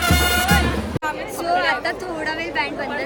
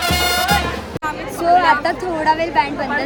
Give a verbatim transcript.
so आता थोडा वेळ बँड बंद